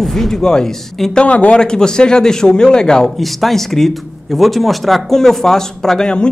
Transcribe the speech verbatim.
vídeo igual a esse. Então agora que você já deixou o meu legal e está inscrito, eu vou te mostrar como eu faço para ganhar muito